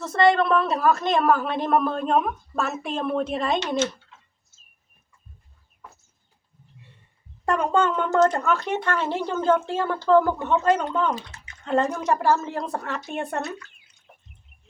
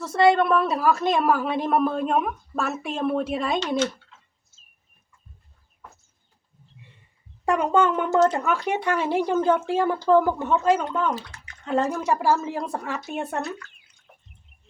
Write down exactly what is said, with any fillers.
Tôi đây bong bong thằng ngọt này mỏng này đi mà mờ nhóm bán tiền mùi thì đấy như này. Ta bong bong mà mờ thằng ngọt này thằng này nên trong giọt tia mà thơ một mà hộp ấy bong bong. Hẳn là nhóm chạp đam liêng sẵn át tia sẵn.